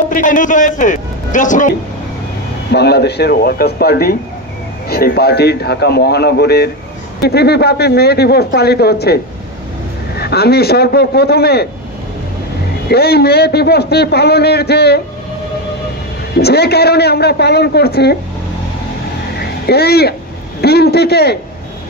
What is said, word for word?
পত্রিকায় নিউজ হয়েছে বাংলাদেশের ওয়ার্কার্স পার্টি সেই পার্টির ঢাকা মহানগরের পৃথিবীব্যাপী মে দিবস পালিত হচ্ছে। আমি সর্বপ্রথমে এই মে দিবসটি পালনের যে যে কারণে আমরা পালন করছি এই দিনটিকে